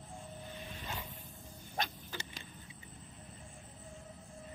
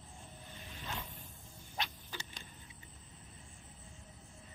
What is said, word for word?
(no speech)